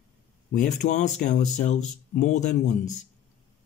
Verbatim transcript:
We have to ask ourselves more than once,